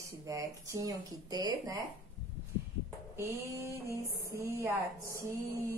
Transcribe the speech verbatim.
tiver, que tinham que ter, né? Iniciativa.